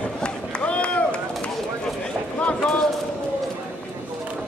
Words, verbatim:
Come on, Cole.